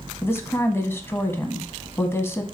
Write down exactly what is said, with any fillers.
For this crime, they destroyed him. Both their